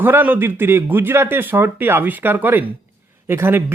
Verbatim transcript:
ঘোড়া নদীর তীরে গুজরাটের শহরটি আবিষ্কার করেন। এখানে